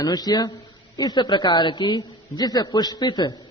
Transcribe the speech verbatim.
मनुष्य इस प्रकार की जिस पुष्पित